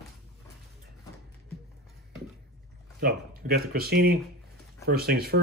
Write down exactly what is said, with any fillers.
So we got the crostini. First things first.